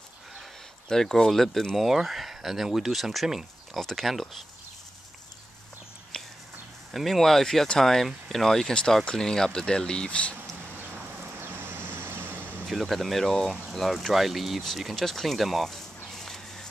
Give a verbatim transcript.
Let it grow a little bit more, and then we do some trimming of the candles. And meanwhile, if you have time, you know, you can start cleaning up the dead leaves. If you look at the middle, a lot of dry leaves, you can just clean them off.